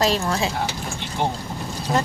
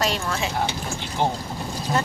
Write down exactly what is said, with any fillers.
Patay mo. Ikaw.